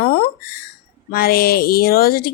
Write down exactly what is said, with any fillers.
మరి ఈ రోజుకి